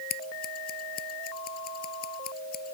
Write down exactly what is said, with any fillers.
(no speech)